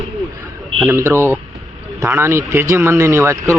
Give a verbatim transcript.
અને મિત્રો ધાણાની તેજી મંદીની વાત કરું